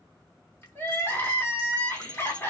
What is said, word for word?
(no speech)